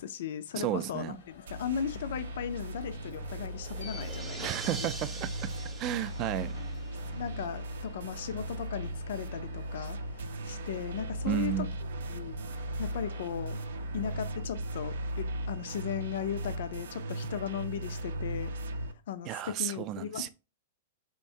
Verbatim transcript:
し、それこそ、ね、なんていうんですか、あんなに人がいっぱいいるのに誰一人お互いに喋らないじゃないですか。はい。なんかとか、まあ、仕事とかに疲れたりとかしてなんかそういう時に、うん、やっぱりこう田舎ってちょっとあの自然が豊かでちょっと人がのんびりしててあのいや素敵にそうなんですよ。